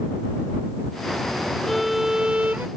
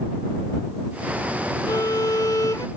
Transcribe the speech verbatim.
(no speech)